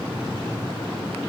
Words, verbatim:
(no speech)